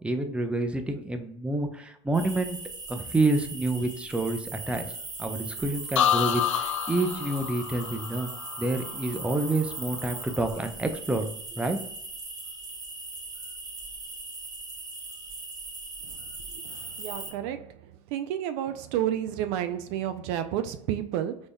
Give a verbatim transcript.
Even revisiting a mo- monument uh, feels new with stories attached. Our discussion can grow with each new detail we learn. There is always more time to talk and explore, right? Yeah, correct. Thinking about stories reminds me of Jaipur's people.